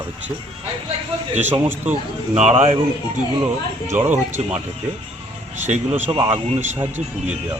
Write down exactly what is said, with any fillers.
হচ্ছে যে সমস্ত নাড়া এবং কুটিগুলো জড়ো হচ্ছে মাঠেতে, সেইগুলো সব আগুনের সাহায্যে পুড়িয়ে দেওয়া।